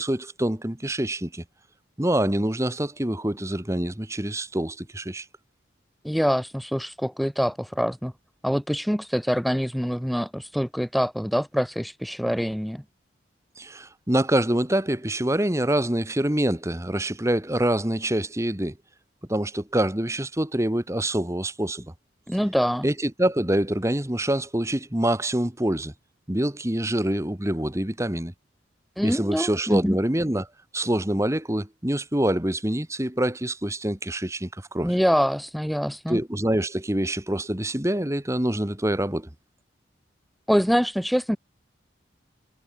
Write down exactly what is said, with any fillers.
происходит в тонком кишечнике. Ну а ненужные остатки выходят из организма через толстый кишечник. Ясно, слушай, сколько этапов разных. А вот почему, кстати, организму нужно столько этапов, да, в процессе пищеварения? На каждом этапе пищеварения разные ферменты расщепляют разные части еды, потому что каждое вещество требует особого способа. Ну да. Эти этапы дают организму шанс получить максимум пользы– белки, жиры, углеводы и витамины. Если М, бы да. все шло Мгм. одновременно, сложные молекулы не успевали бы измениться и пройти сквозь стенки кишечника в кровь. Ясно, ясно. Ты узнаешь такие вещи просто для себя или это нужно для твоей работы? Ой, знаешь, ну честно